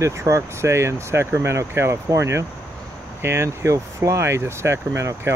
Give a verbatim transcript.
the truck, say in Sacramento, California, and he'll fly to Sacramento, California.